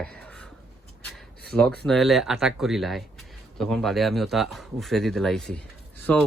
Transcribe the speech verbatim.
স্লগস নইলে আটাক করিলাই তখন বাদে আমি ওটা উফরে দিতে লাইছি। সো